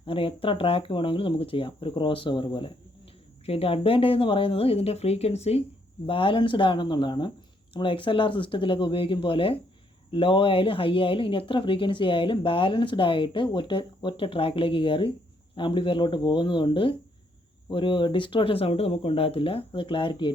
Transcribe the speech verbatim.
അങ്ങനെ എത്ര ട്രാക്ക് വേണമെങ്കിലും നമുക്ക് ചെയ്യാം, ഒരു ക്രോസ് ഓവർ പോലെ. പക്ഷേ ഇതിൻ്റെ അഡ്വാൻറ്റേജ് എന്ന് പറയുന്നത് ഇതിൻ്റെ ഫ്രീക്വൻസി ബാലൻസ്ഡ് ആണെന്നുള്ളതാണ്. നമ്മൾ എക്സ് എൽ ആർ സിസ്റ്റത്തിലൊക്കെ ഉപയോഗിക്കും പോലെ ലോ ആയാലും ഹൈ ആയാലും ഇനി എത്ര ഫ്രീക്വൻസി ആയാലും ബാലൻസ്ഡ് ആയിട്ട് ഒറ്റ ഒറ്റ ട്രാക്കിലേക്ക് കയറി ആംപ്ലിഫയറിലോട്ട് പോകുന്നതുകൊണ്ട് ഒരു ഡിസ്ട്രോഷൻ സൗണ്ട് നമുക്ക് ഉണ്ടാകത്തില്ല. അത് ക്ലാരിറ്റി